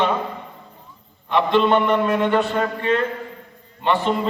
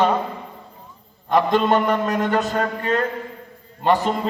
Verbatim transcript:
Abdul Mannan manager সাহেবকে মাসুম